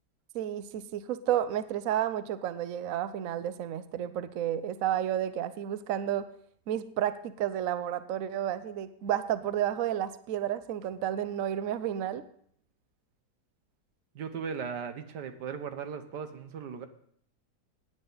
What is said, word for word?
Sí, sí, sí, justo me estresaba mucho cuando llegaba a final de semestre porque estaba yo de que así buscando mis prácticas de laboratorio, así de hasta por debajo de las piedras en con tal de no irme a final. Yo tuve la dicha de poder guardarlas todas en un solo lugar.